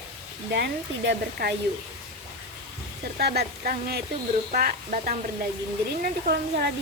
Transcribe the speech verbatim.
dan tidak berkayu, serta batangnya itu berupa batang berdaging. Jadi nanti kalau misalnya